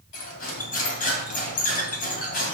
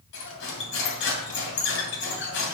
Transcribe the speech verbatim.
(no speech)